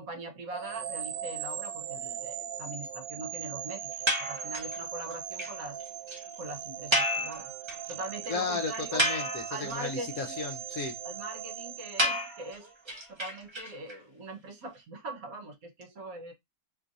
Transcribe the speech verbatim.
compañía privada realice la obra, porque el, la administración no tiene los medios. Al final es una colaboración con las, con las empresas privadas. Totalmente. Claro, totalmente. Se hace como una licitación, sí. Al marketing, que, que es totalmente una empresa privada, vamos, que es que eso es...